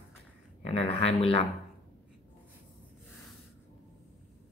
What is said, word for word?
Cái này là hai mươi lăm.